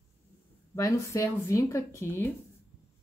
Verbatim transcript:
vai no ferro, vinca aqui,